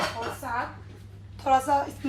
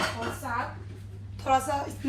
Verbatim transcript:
और साथ थोड़ा सा